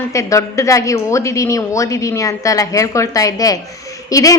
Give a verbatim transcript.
ಅಂತೆ ದೊಡ್ಡದಾಗಿ ಓದಿದ್ದೀನಿ ಓದಿದ್ದೀನಿ ಅಂತೆಲ್ಲ ಹೇಳ್ಕೊಳ್ತಾ ಇದ್ದೆ. ಇದೇ